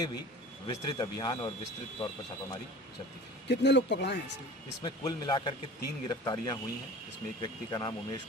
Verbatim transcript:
भी विस्तृत अभियान और विस्तृत तौर पर छापामारी चलती है। कितने लोग पकड़ाए हैं इसमें? इसमें कुल मिलाकर के तीन गिरफ्तारियां हुई हैं। इसमें एक व्यक्ति का नाम उमेश